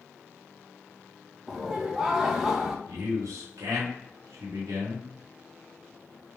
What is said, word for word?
"You scamp," she began.